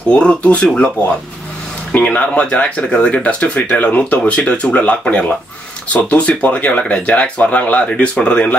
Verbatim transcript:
ஒரு தூசி உள்ள போகாது. நீங்க நார்மலா ஜெராக்ஸ் எடுக்கிறதுக்கு டஸ்ட் ஃப்ரீ ட்ரேல நூத்தி ஐம்பது ஷீட் வச்சு உள்ள லாக் பண்ணிடலாம். ஸோ தூசி போறதுக்கே வேலை கிடையாது. ஜெராக்ஸ் வர்றாங்களா ரெடியூஸ் பண்றது